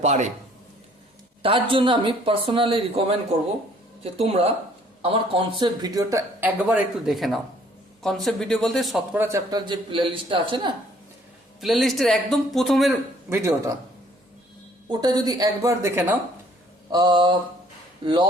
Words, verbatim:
পারে। তার জন্য আমি পার্সোনালি রিকমেন্ড করব যে তোমরা আমার কনসেপ্ট ভিডিওটা একবার একটু দেখে নাও। কনসেপ্ট ভিডিও বলতে শতকরা চ্যাপ্টার যে প্লে লিস্টটা আছে না, প্লে লিস্টের একদম প্রথমের ভিডিওটা, ওটা যদি একবার দেখে নাও, ল